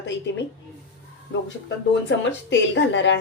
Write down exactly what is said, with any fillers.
आता इथे मी बघू शकता दोन चम्मच तेल घालणार आहे.